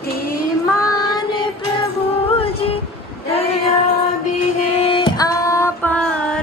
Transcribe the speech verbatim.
हे मान प्रभु जी दया भी है अपार।